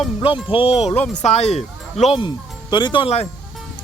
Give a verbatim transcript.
ร่มร่มโพร่มไทรร่มตัวนี้ต้นอะไร